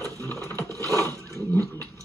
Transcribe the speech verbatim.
(no speech)